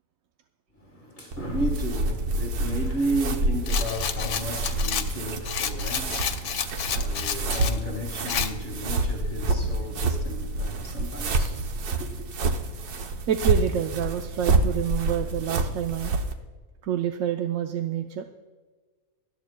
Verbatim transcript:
Me too. It made me think about how much we take for granted. Our own connection to nature is so distant uh, sometimes. It really does. I was trying to remember the last time I truly felt immersed in nature.